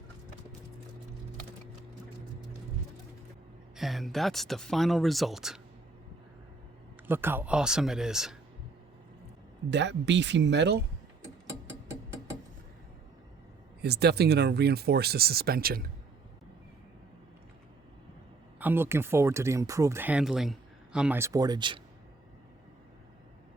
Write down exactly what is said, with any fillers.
And that's the final result. Look how awesome it is. That beefy metal is definitely going to reinforce the suspension. I'm looking forward to the improved handling on my Sportage.